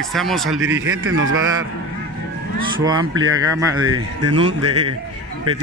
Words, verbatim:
Estamos al dirigente, nos va a dar su amplia gama de, de, de peticiones.